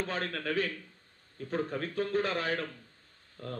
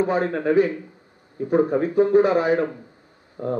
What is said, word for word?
పాడిన నవీన్ ఇప్పుడు కవిత్వం కూడా రాయడం